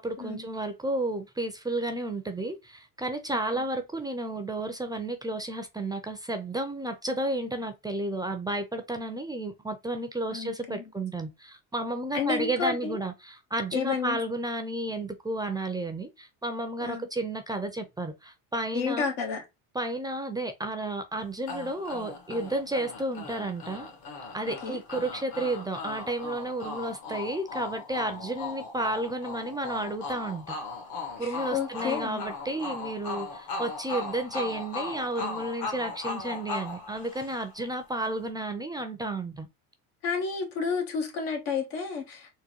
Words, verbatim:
అప్పుడు హ్మ్. కొంచెం వరకు పీస్‌ఫుల్‌గానే ఉంటది. కానీ చాలా వరకు నేను డోర్స్ అవన్నీ క్లోజ్ చేసేస్తాను. నాకా శబ్దం నచ్చదో ఏంటో నాకు తెలీదు. ఆ భయపడతానని మొత్తం అన్నీ క్లోజ్ చేసే ఓకే. పెట్టుకుంటాను. మా అమ్మమ్మ గారిని అండ్ అడిగేదాన్ని ఇంకోటి గూడా, 'అర్జున ఏమని? పాల్గుణ' అని ఎందుకు అనాలి అని. మా అమ్మమ్మ ఆ! గారు ఒక చిన్న కథ చెప్పారు. పైన ఏంటో ఆ కథ? పైన అదే అర ఆ! అర్జునుడు ఆ! ఆ! యుద్ధం ఆ! చేస్తూ ఆ! ఉంటారంట. ఆ! ఆ! అదే ఆ! ఈ ఆ! ఆ! కురుక్షేత్ర యుద్ధం. ఆ ఆ! టైంలోనే ఆ! ఆ! ఉరుములొస్తాయి. ఆ! కాబట్టి ఆ! ఆ! అర్జున్‌ని పాల్గొనమని మనం ఆ! అడుగుతామంట. ఆ! ఆ! ఆ! ఓకే. ఉరుములొస్తున్నాయి ఆ! గాబట్టి ఆ! మీరు ఆ! ఆ! వచ్చి ఆ! యుద్ధం ఆ! చేయండి. ఆ ఉరుముల ఆ! నుంచి ఆ! రక్షించండి ఆ! అని. అందుకని అర్జున పాల్గుణ అని అంటా ఉంటాం. కానీ ఇప్పుడు చూసుకున్నట్టయితే